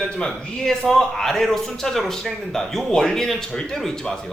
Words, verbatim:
하지만 위에서 아래로 순차적으로 실행된다. 이 원리는 절대로 잊지 마세요.